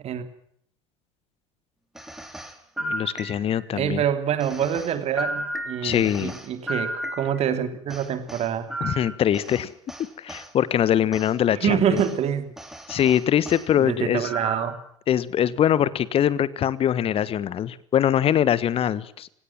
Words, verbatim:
En... Los que se han ido Ey, también. pero bueno, vos desde el Real Sí, y, y, y qué, ¿cómo te sentiste esa temporada? triste, porque nos eliminaron de la Champions. Triste, Sí, triste, pero desde todo es, lado. es, es bueno porque hay que hacer un recambio generacional. Bueno, no generacional,